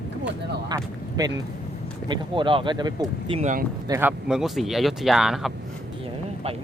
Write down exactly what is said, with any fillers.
ทั้งหมดเลยเหรออัดเป็นเม็ดข้าวโพดก็จะไปปลูกที่เมืองนะครับเมืองกุศรีอยุธยานะครับ